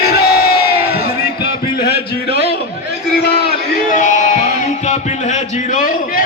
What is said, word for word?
बिजली का बिल है जीरो, केजरीवाल हीरो। पानी का बिल है जीरो।